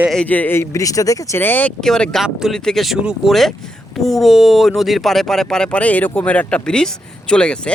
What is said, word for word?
এই যে এই ব্রিজটা দেখেছেন একেবারে গাবতলি থেকে শুরু করে পুরো নদীর পারে পারে পারে পারে এরকমের একটা ব্রিজ চলে গেছে।